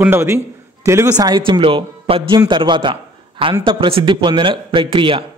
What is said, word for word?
రెండవది తెలుగు సాహిత్యంలో పద్యం తర్వాత అంత ప్రసిద్ధి పొందిన ప్రక్రియ